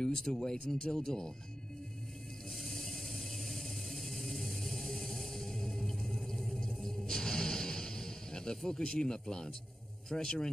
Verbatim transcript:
Choose to wait until dawn. At the Fukushima plant, pressure in